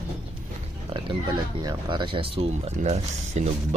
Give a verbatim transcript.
At ang balat niya para siya suman na sinugba.